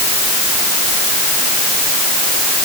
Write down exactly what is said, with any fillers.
(no speech)